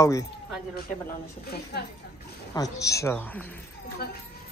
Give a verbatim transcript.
होगी? हाँ जी, रोटी बनाना सीखा। अच्छा,